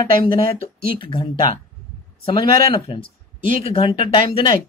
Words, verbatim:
time देना है तो एक घंटा, समझ में आ रहा है ना फ्रेंड्स, एक घंटा टाइम देना है